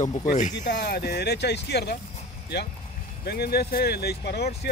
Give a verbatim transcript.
Un poco de... Se quita de derecha a izquierda, ¿ya? Ven en ese, el disparador,